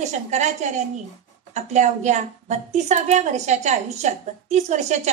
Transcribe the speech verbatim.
शंकराचार्यांनी आपल्या अवघ्या बत्तीसाव्या वर्षाच्या आयुष्यात बत्तीस वर्षाच्या